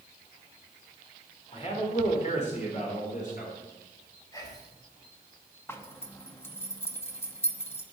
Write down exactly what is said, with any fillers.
I have a little heresy about all this, however.